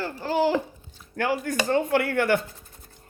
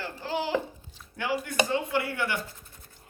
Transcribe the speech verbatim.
Oh, now this is so funny.